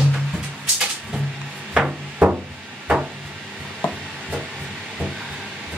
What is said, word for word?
(no speech)